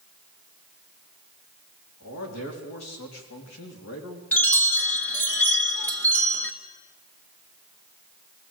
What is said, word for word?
Are therefore such functions right or wrong?